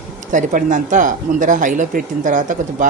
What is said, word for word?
సరిపడినంత ముందర హైలో పెట్టిన తర్వాత కొంచెం బాగా